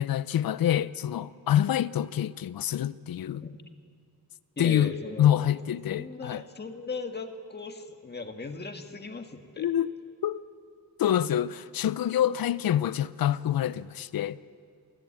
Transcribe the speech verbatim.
ない千葉で、その、アルバイト経験をするっていう、っていやいや、そいうのをの、入ってて、そんな、はい。そんな学校す、なんか珍しすぎますって。そうなんですよ。職業体験も若干含まれてまして、